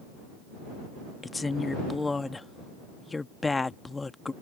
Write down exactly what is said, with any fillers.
It's in your blood. Your bad blood.